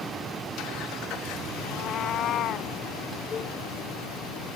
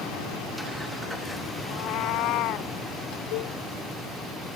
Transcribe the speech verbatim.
(no speech)